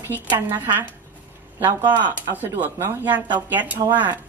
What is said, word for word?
พริกกันนะคะเราก็เอาสะดวกเนาะย่างเตาแก๊สเพราะว่า